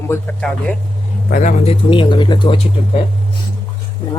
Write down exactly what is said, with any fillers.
ஒம்பது பத்தாவது இப்போ தான் வந்து துணி எங்கள் வீட்டில் துவைச்சிட்ருப்பேன்.